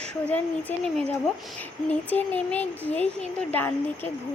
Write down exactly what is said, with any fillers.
সোজা নিচে নেমে যাব। নিচে নেমে গিয়েই কিন্তু ডান দিকে ঘুরে